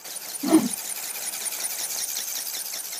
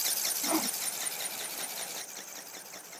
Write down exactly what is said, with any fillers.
(no speech)